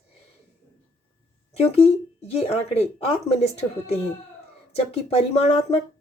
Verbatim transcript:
क्योंकि ये आंकड़े आत्मनिष्ठ होते हैं, जबकि परिमाणात्मक